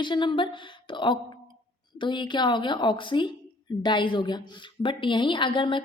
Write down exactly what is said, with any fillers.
Number, तो तो ये क्या हो गया, ऑक्सीडाइज हो गया। बट यहीं अगर मैं